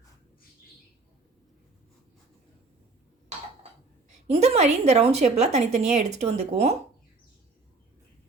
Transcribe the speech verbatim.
இந்த மாதிரி இந்த ரவுண்ட் ஷேப்லாம் தனித்தனியாக எடுத்துகிட்டு வந்துக்குவோம்.